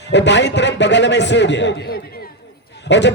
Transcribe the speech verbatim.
और बाई तरफ बगल में सो गया और जब